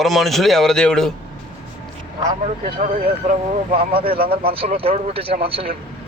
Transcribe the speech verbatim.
ఎవరు మనుషులు, ఎవరు దేవుడు? రాముడు, కృష్ణుడు, యేసు ప్రభువు, మహమ్మద్, వీళ్ళందరూ మనుషులు, దేవుడు పుట్టించిన మనుషులు.